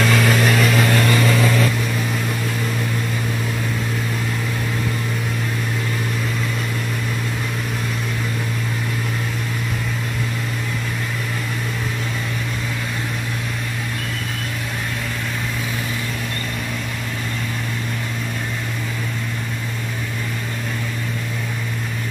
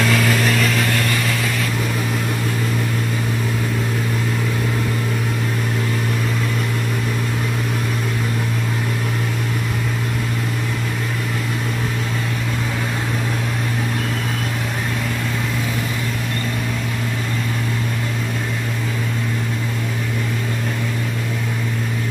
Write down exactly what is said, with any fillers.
(no speech)